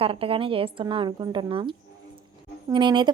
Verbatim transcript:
కరెక్ట్గానే చేస్తున్నాం అనుకుంటున్నాం. నేనైతే